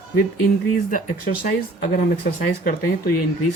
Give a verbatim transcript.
with increase the exercise, अगर हम exercise करते हैं तो ये इंक्रीज